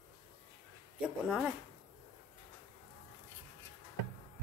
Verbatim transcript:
chất của nó này.